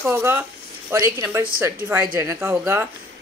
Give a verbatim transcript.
होगा और एक नंबर सर्टिफाइड जर्नल का होगा।